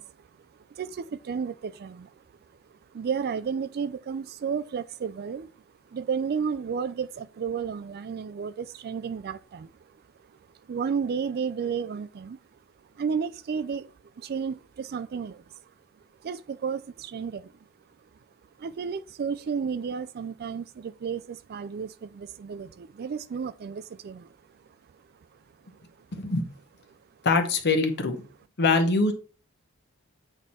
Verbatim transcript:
just to fit in with the trend. Their identity becomes so flexible depending on what gets approval online and what is trending that time. One day they believe one thing, and the next day they change to something else just because it's trending. I feel like social media sometimes replaces values with visibility. There is no authenticity now. That's very true. Values